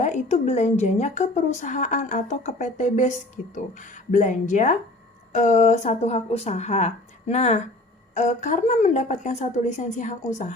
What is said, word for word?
itu belanjanya ke perusahaan atau ke P T B S gitu. Belanja e, satu hak usaha. Nah, e, karena mendapatkan satu lisensi hak usaha,